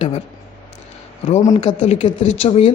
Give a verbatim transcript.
பெற்றவர். ரோமன் கத்தோலிக்க திருச்சபையில்